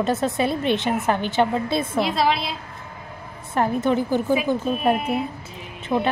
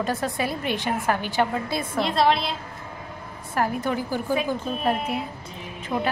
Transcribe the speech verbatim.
छोटा सा सेलिब्रेशन सावी का बर्थडे। ये जवळ ये सावी थोड़ी कुरकुर कुरकुर करती है। छोटा